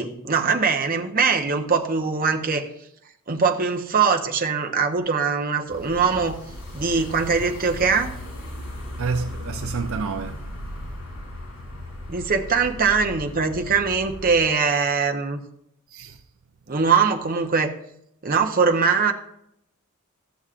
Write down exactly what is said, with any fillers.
No, è bene, meglio, un po' più anche, un po' più in forza, cioè ha avuto una- una fo- un uomo di, quanto hai detto che ha? Adesso è sessantanove. Di settanta anni praticamente, ehm, un uomo comunque, no, formato